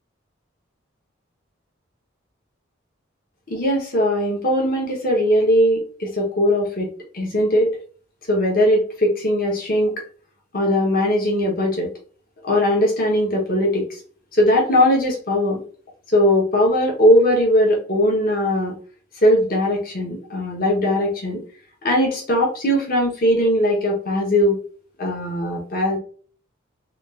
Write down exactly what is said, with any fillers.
Yes, uh, empowerment is a really is a core of it, isn't it? So whether it fixing a shrink or uh, managing a budget or understanding the politics, so that knowledge is power. So power over your own uh, self direction, uh, life direction, and it stops you from feeling like a passive, uh, pa-